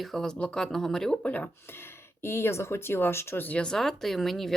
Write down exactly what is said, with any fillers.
Їхала з блокадного Маріуполя, і я захотіла щось зв'язати. Мені